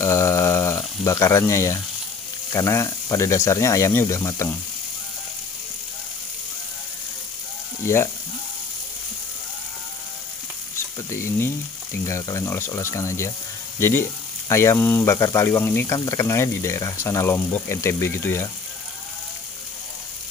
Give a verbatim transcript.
uh, bakarannya ya, karena pada dasarnya ayamnya udah mateng ya. Seperti ini, tinggal kalian oles-oleskan aja. Jadi ayam bakar Taliwang ini kan terkenalnya di daerah sana Lombok, N T B gitu ya.